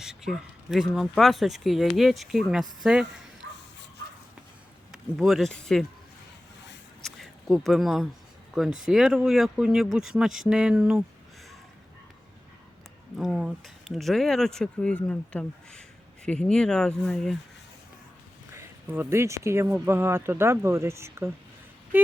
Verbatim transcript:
Візьмемо пасочки, яєчки, м'ясце, борщці. Купимо консерву яку-небудь смачненну. От, джерочок візьмемо, там фігні різної. Водички йому багато, да, Боречка?